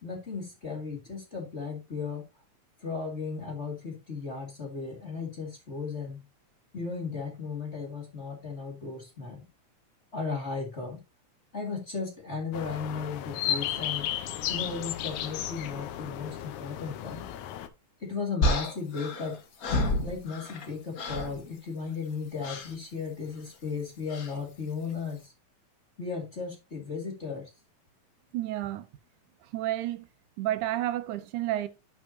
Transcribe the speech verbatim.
Nothing scary, just a black bear frogging about fifty yards away, and I just frozen. You know, in that moment, I was not an outdoorsman or a hiker. I was just another animal to face, and you know, it is definitely not the most important one. It was a massive wake up, like massive wake up call. It reminded me that we share this space. We are not the owners. We are just the visitors. Yeah. Well, but I have a question like